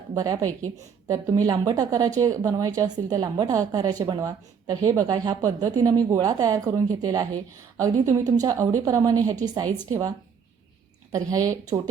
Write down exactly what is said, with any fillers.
बऱ्यापैकी. तर तुम्ही लांबट आकाराचे बनवायचे असतील तर लांबट आकाराचे बनवा. तर हे बघा, ह्या पद्धतीनं मी गोळा तयार करून घेतलेला आहे. अगदी तुम्ही तुमच्या आवडीप्रमाणे ह्याची साईज ठेवा. तर हे छोटे